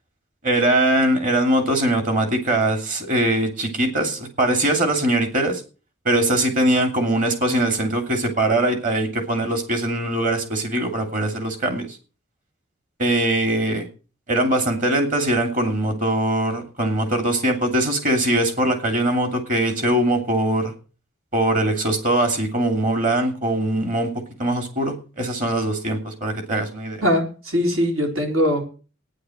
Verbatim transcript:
Eran, eran motos semiautomáticas eh, chiquitas, parecidas a las señoriteras, pero estas sí tenían como un espacio en el centro que separara y hay que poner los pies en un lugar específico para poder hacer los cambios. Eh, eran bastante lentas y eran con un motor, con un motor dos tiempos, de esos que si ves por la calle una moto que eche humo por, por el exhausto, así como humo blanco, un humo un poquito más oscuro, esas son las dos tiempos para que te hagas una idea. Ah, sí, sí, yo tengo.